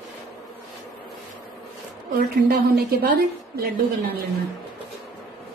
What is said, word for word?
और ठंडा होने के बाद लड्डू बना लेना।